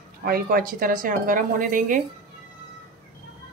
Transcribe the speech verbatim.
Oil को अच्छी तरह से हम गर्म होने देंगे।